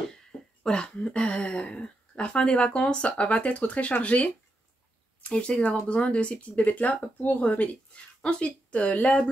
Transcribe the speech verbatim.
Voilà, euh, la fin des vacances va être très chargée. Et je sais que je vais avoir besoin de ces petites bébêtes là pour euh, m'aider. Ensuite, euh, la